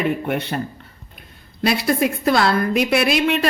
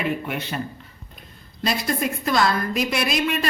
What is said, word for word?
equation. Next, sixth one, the perimeter